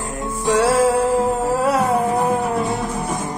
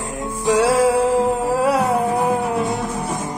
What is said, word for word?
(no speech)